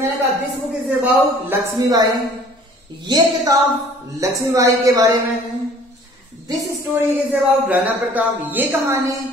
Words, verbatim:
मैंने कहा this book is about Lakshmibai, ये किताब लक्ष्मीबाई के बारे में है। This story is about Rana Pratap, ये कहानी